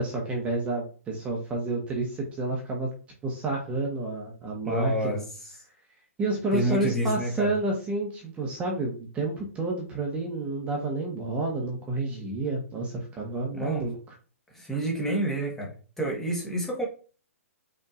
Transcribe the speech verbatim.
Só que ao invés da pessoa fazer o tríceps, ela ficava, tipo, sarrando a, a máquina. Nossa, E os tem muito professores disso, né, passando cara? assim, tipo, sabe, o tempo todo por ali, não dava nem bola, não corrigia. Nossa, eu ficava Não, maluco. finge que nem vê, né, cara? Então, isso, isso eu